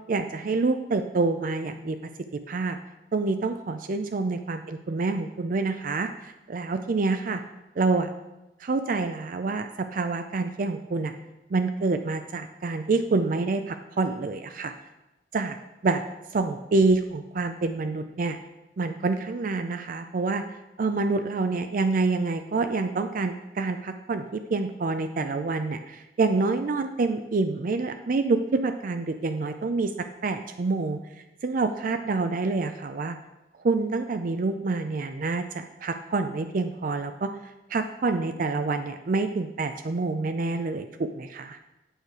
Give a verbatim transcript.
อยากจะให้ลูกเติบโตมาอย่างมีประสิทธิภาพตรงนี้ต้องขอชื่นชมในความเป็นคุณแม่ของคุณด้วยนะคะแล้วทีเนี้ยค่ะเราอะเข้าใจแล้วว่าสภาวะการเครียดของคุณน่ะมันเกิดมาจากการที่คุณไม่ได้พักผ่อนเลยอะค่ะจากแบบสองปีของความเป็นมนุษย์เนี่ยมันค่อนข้างนานนะคะเพราะว่าเออมนุษย์เราเนี่ยยังไงยังไงก็ยังต้องการการพักผ่อนที่เพียงพอในแต่ละวันน่ะ อย่างน้อยนอนเต็มอิ่มไม่ละไม่ลุกขึ้นมากลางดึกอย่างน้อยต้องมีสักแปดชั่วโมงซึ่งเราคาดเดาได้เลยอะค่ะว่าคุณตั้งแต่มีลูกมาเนี่ยน่าจะพักผ่อนไม่เพียงพอแล้วก็พักผ่อนในแต่ละวันเนี่ยไม่ถึงแปดชั่วโมงแน่ๆเลยถูกไหมคะ